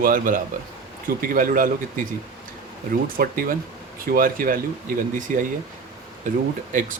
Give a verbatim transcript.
Q R बराबर Q P की value डालो कितनी थी root forty one, Q R की वैल्यू ये गंदी सी आई है रूट एक्स